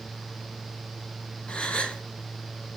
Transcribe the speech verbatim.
(no speech)